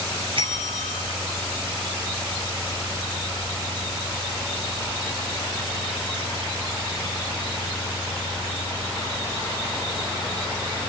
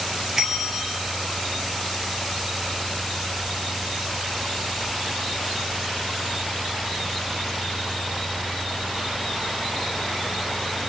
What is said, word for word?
(no speech)